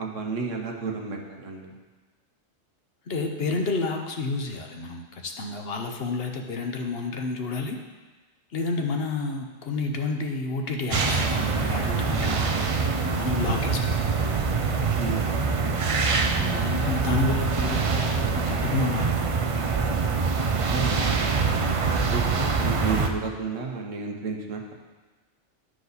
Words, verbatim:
అవన్నీ ఎలా దూరం పెట్టాలండి? అంటే పేరెంటల్ లాక్స్ యూజ్ చేయాలి మనం ఖచ్చితంగా. వాళ్ళ ఫోన్‌లో అయితే పేరెంటల్ మానిటరింగ్ చూడాలి. లేదంటే మన కొన్ని ఇటువంటి ఓటీటీ యాప్స్ ఉంటాయి. వాటితోని మనం లాక్ ఏసుకోవాలి. హ్మ్. దాని వల్ల కూడా హ్మ్. హ్మ్. చూడకుండా నియంత్రించినట్టు.